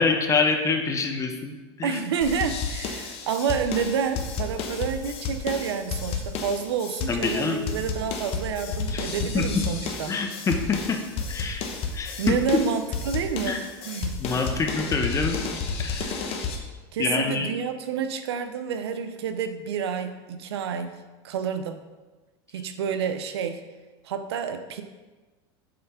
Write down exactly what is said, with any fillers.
Kâr etmenin peşindesin. Ama neden? Para parayı çeker yani sonuçta. Fazla olsun. Tabii canım. Daha fazla yardım edebilirim sonuçta. Neden? Mantıklı değil mi? Mantıklı tabii canım. Kesinlikle yani... dünya turuna çıkardım ve her ülkede bir ay, iki ay kalırdım. Hiç böyle şey, hatta